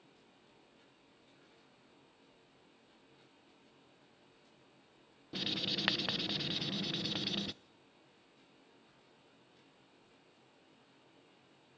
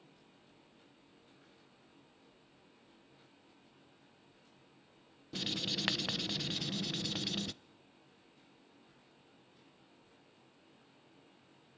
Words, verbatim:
(no speech)